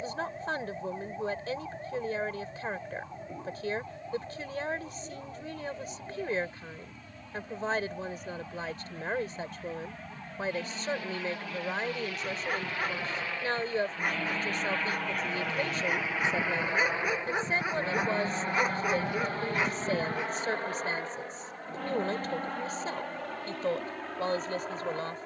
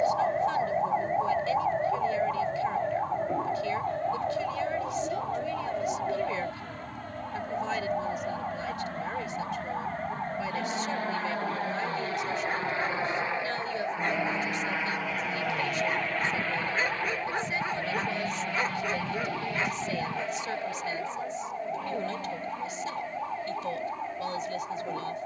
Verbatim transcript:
was not fond of women who had any peculiarity of character, but here the peculiarity seemed really of a superior kind, and provided one is not obliged to marry such women, why they certainly make a variety in social intercourse. Now you have quite got yourself equal to the occasion, said Raymond, and said what it was calculated to please to say under the circumstances. Demure told of himself, he thought, while his listeners were laughing.